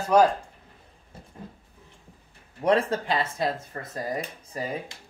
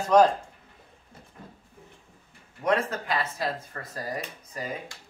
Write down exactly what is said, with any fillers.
Guess what? What is the past tense for say? Say.